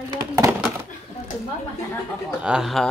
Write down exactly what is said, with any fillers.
Aha.